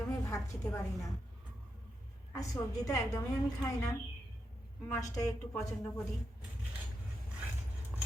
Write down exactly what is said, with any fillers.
আমি ভাত খেতে পারি না, আর সবজি তো একদমই আমি খাই না, মাছটাই একটু পছন্দ করি।